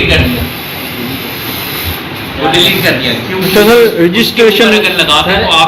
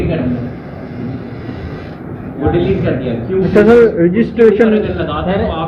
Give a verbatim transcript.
कर दिया, वो डिलीट कर दिया। क्यों? तो सर रजिस्ट्रेशन लगा, तो आप